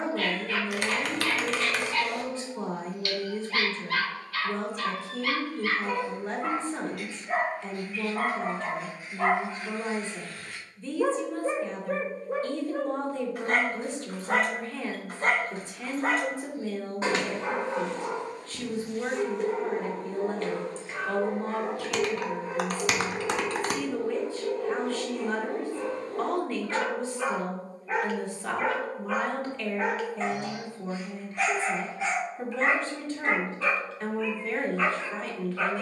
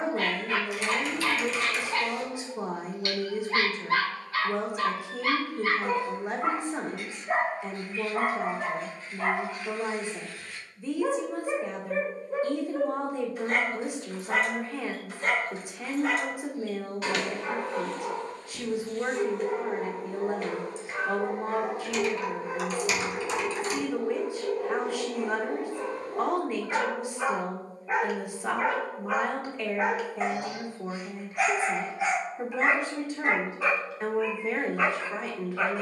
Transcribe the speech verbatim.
When the man which swallows fly when it is winter, dwelt a king who had eleven sons and one daughter named Eliza. These you must gather, even while they burn blisters on her hands, the ten coats of mail were at her feet. She was working hard at the eleven, while the mob jeered her and said, "See the witch, how she mutters?" All nature was still, and the soft, mild air fanning her forehead said, her brothers returned, and were very much frightened when